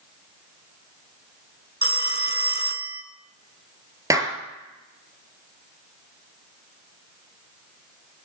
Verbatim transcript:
(no speech)